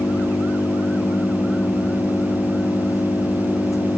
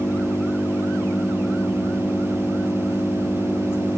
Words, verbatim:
(no speech)